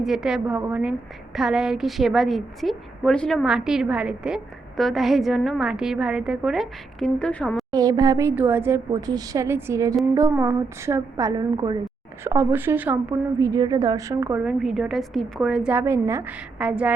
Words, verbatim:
যেটা ভগবানের থালায় আর কি সেবা দিচ্ছি, বলেছিল মাটির ভাঁড়েতে, তো তাই জন্য মাটির ভাঁড়েতে করে কিন্তু এভাবেই দু হাজার পঁচিশ সালে চিরদণ্ড মহোৎসব পালন করে। অবশ্যই সম্পূর্ণ ভিডিওটা দর্শন করবেন, ভিডিওটা স্কিপ করে যাবেন না। আর যারা